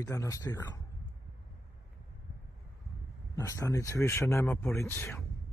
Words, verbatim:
Danas stiglo. Na stanici više nema policije.